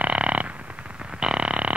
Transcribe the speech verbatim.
(no speech)